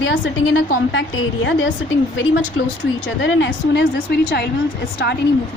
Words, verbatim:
They are sitting in a compact area. They are sitting very much close to each other, and as soon as this very child will start any movement,